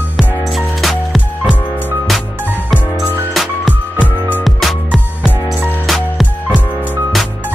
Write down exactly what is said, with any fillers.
(no speech)